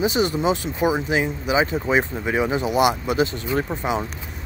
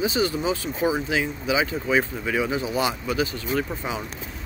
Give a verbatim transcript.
This is the most important thing that I took away from the video, and there's a lot, but this is really profound.